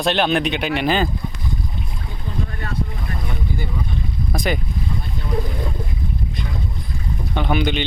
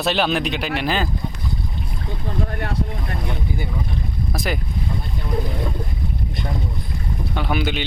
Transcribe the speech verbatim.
চাইলে আপনার দিকে টাইনেন। হ্যাঁ আছে আলহামদুলিল্লাহ।